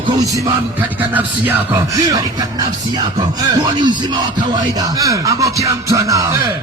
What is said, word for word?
kwa uzima katika nafsi yako, katika nafsi yako. Huo ni uzima wa kawaida ambao kila mtu anao.